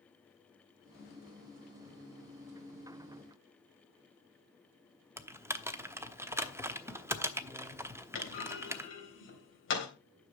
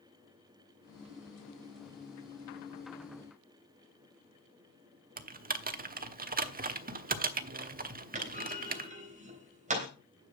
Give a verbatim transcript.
(no speech)